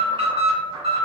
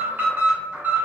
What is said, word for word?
(no speech)